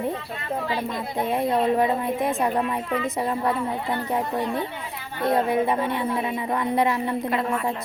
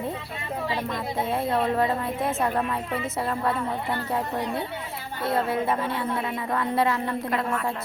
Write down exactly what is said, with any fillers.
ఇక్కడ మా అత్తయ్య ఇక ఉలవడం అయితే సగం అయిపోయింది, సగం కాదు మొత్తానికి అయిపోయింది. ఇక వెళ్దామని అందరు అన్నారు. అందరు అన్నం తినడానికి